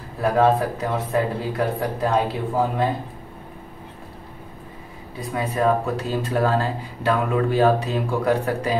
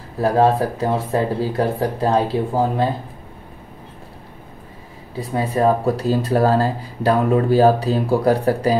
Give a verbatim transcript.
लगा सकते हैं और सेट भी कर सकते हैं आई क्यू फ़ोन में, जिसमें से आपको थीम्स लगाना है। डाउनलोड भी आप थीम को कर सकते हैं